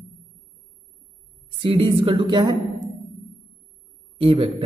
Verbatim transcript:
C D equal to क्या है, ए vector